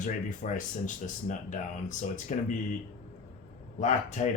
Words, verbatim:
right before I cinch this nut down, so it's going to be locked tight